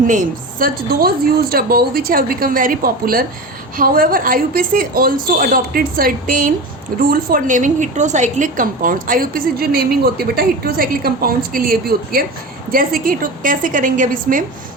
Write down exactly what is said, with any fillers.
names, such those used above which have become very popular. However, I U P C also adopted certain rule for naming heterocyclic compounds. I U P C जो naming होती है बेटा heterocyclic compounds के लिए भी होती है. जैसे कि कैसे करेंगे अब इसमें,